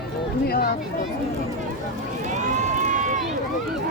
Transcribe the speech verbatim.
We are